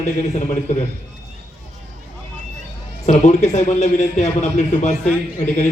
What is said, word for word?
सन्मानित करूया. चला बोडके साहेबांना विनंती आहे आपण आपले शुभाशय या ठिकाणी